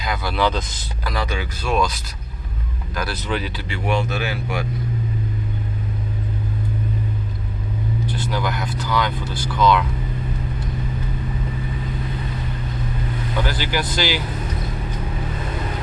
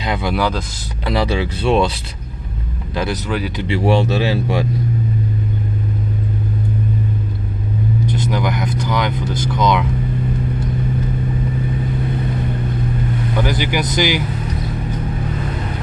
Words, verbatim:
have another another exhaust that is ready to be welded in, but just never have time for this car. But as you can see,